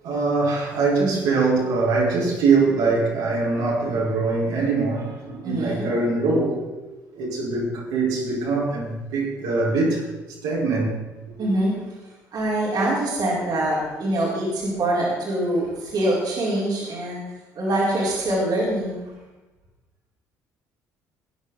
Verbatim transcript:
Uh, I just felt uh, I just feel like I am not uh, growing anymore in my Mm-hmm. current role. It's a bec- it's become a big a bit stagnant. Mm-hmm. I understand that, you know, it's important to feel change and like you're still learning.